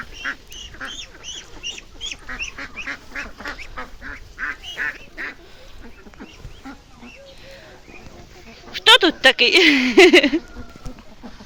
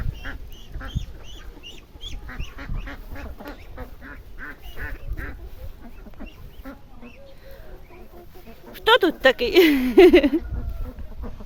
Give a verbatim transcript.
Хто тут такий?